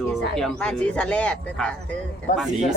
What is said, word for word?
อยู่ที่อำเภอบ้านศรีสะแลดนะคะบ้านศรี